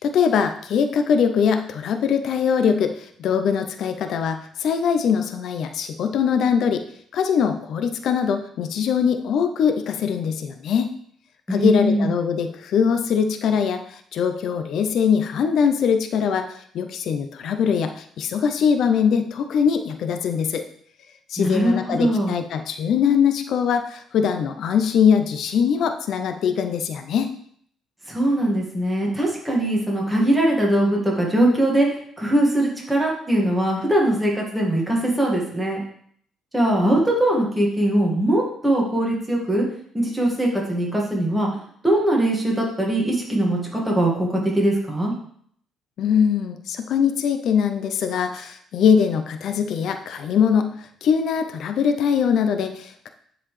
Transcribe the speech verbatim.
例えば、計画力やトラブル対応力、道具の使い方は、災害時の備えや仕事の段取り、家事の効率化など、日常に多く活かせるんですよね。うー限られたん。道具で工夫をする力や、状況を冷静に判断する力は、予期せぬトラブルや忙しい場面で特に役立つんです。自然のなるほ中で鍛えど。た柔軟な思考は、普段の安心や自信にもつながっていくんですよね。そうなんですね。確かにその限られた道具とか状況で工夫する力っていうのは普段の生活でも活かせそうですね。じゃあアウトドアの経験をもっと効率よく日常生活に活かすにはどんな練習だったり意識の持ち方が効果的ですか？うーん、そこについてなんですが、家での片付けや買い物、急なトラブル対応などで